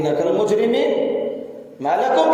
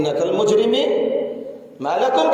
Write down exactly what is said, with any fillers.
إنك المجرمين ما لكم